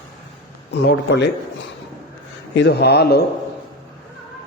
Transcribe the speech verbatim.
ನೋಡ್ಕೊಳ್ಳಿ. ಇದು ಹಾಲು